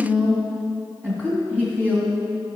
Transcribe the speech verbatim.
know, a good refill